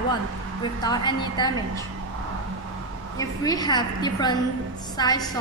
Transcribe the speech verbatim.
one without any damage. If we have different size